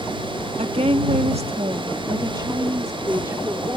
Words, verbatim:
A gangway was tall, like a Chinese bridge.